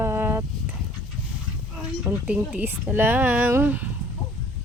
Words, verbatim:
At konting tiis na lang.